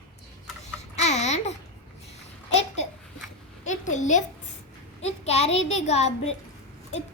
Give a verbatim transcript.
and it it lifts it carry the garbage it